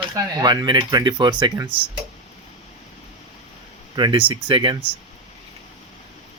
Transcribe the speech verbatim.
one minute twenty-four seconds, twenty-six seconds,